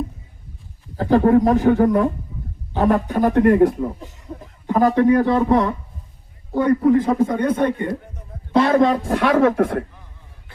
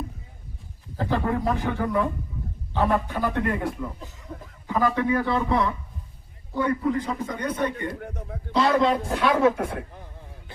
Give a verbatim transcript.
একটা গরিব মানুষের জন্য আমার থানাতে নিয়ে গেছিল। থানাতে নিয়ে যাওয়ার পর ওই পুলিশ অফিসার এসআই কে বারবার স্যার বলতেছে।